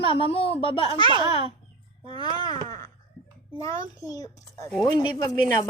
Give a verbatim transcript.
Mama mo, baba ang paa. Ah, now he... Oh, hindi pa binaba.